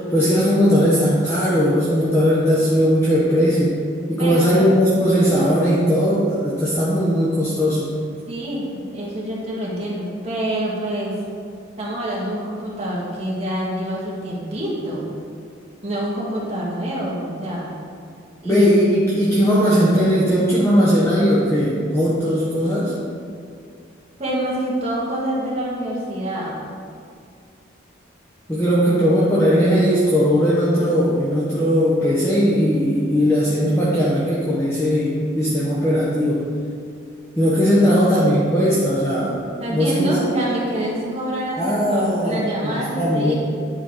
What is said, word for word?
Pues que los computadores están caros, los computadores ahorita han subido mucho de precio. Y como salen unos procesadores y todo, ahorita está muy, muy costoso. Sí, eso yo te lo entiendo, pero pues estamos hablando de un computador que ya lleva su tiempito, no es un computador nuevo, ya. Ve, ¿y, y qué información tiene? ¿Tiene mucha información ahí o qué? ¿Otras cosas? Pero más que todo cosas de la universidad. Porque lo que podemos poner es el disco duro en otro, en otro P C y, y le hacemos para que arranque con ese sistema operativo. Y lo que ese trabajo también cuesta, o sea. ¿Estás viendo? Ya me quedé sin cobrar la llamada, sí.